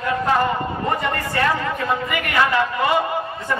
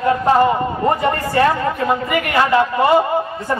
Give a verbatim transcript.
करता हो, वो जब स्वयं मुख्यमंत्री के यहाँ डॉक्टर जैसे